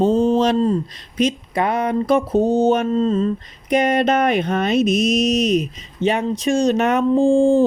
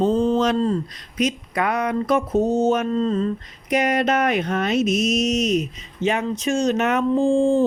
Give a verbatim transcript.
มวลพิษการก็ควรแก้ได้หายดียังชื่อน้ำมู